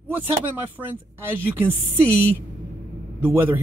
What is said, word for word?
What's happening, my friends? As you can see, the weather here